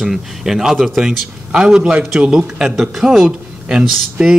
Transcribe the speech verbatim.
and, and other things. I would like to look at the code and stay